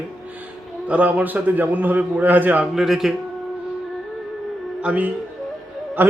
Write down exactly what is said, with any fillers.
তারা আমার সাথে যেমনভাবে পড়ে আছে আগলে রেখে, আমি আমি